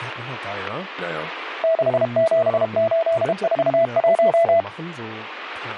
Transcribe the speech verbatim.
Immer geil, oder? Ja, ja. Und ähm, Polenta eben in der Auflaufform machen, so, keine